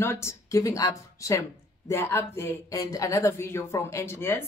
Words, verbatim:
not giving up, Shem. They're up there. And another video from engineers.